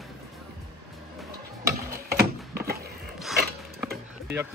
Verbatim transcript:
(no speech)